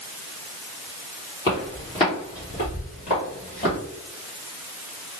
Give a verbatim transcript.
(no speech)